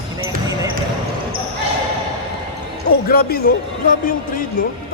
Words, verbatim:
Oh, grabe no? Grabe yung trade no?